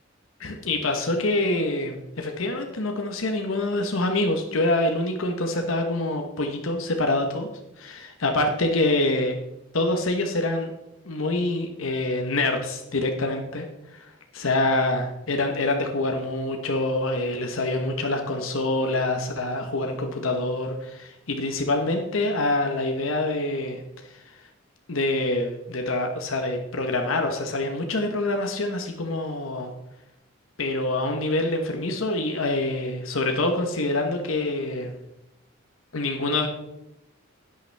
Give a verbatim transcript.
Y pasó que efectivamente no conocía a ninguno de sus amigos. Yo era el único, entonces estaba como pollito separado a todos. Aparte que todos ellos eran muy eh, nerds directamente. O sea, eran, eran de jugar mucho, eh, les sabían mucho a las consolas, a jugar en computador y principalmente a la idea de de, de, tra- o sea, de programar, o sea, sabían mucho de programación, así como, pero a un nivel de enfermizo y eh, sobre todo considerando que ninguno,